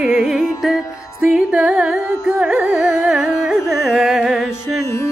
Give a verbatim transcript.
स्थित